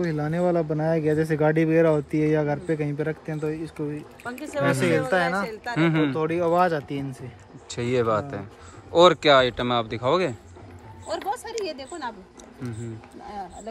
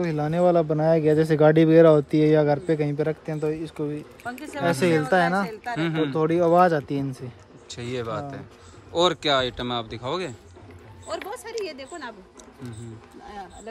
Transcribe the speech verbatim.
हिलाने वाला बनाया गया, जैसे गाड़ी वगैरह होती है या घर पे कहीं पे रखते हैं तो इसको ऐसे हिलता है ना, तो थोड़ी आवाज आती है इनसे। अच्छा ये बात है। और क्या आइटम है आप दिखाओगे? और बहुत सारी, ये देखो ना आप।